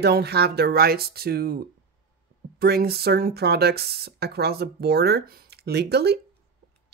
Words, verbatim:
don't have the rights to bring certain products across the border legally.